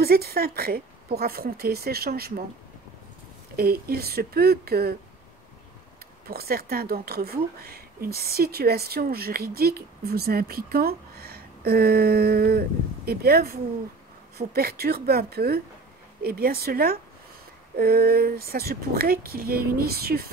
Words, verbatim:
Vous êtes fin prêt pour affronter ces changements. Et il se peut que, pour certains d'entre vous, une situation juridique vous impliquant, euh, eh bien, vous, vous perturbe un peu. Eh bien, cela, euh, ça se pourrait qu'il y ait une issue